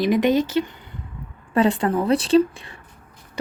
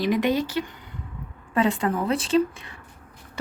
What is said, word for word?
деякі перестановочки.